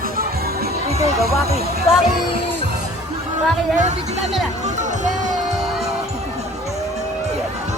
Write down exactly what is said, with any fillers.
Ito, Waki. Waki! Waki, ayun, video camera. Yay!